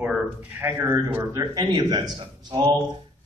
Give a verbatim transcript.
or haggard or any of that stuff. It's all